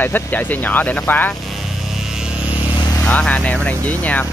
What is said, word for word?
thích chạy xe nhỏ để nó phá. Đó, hai anh em nó đang dí nhau.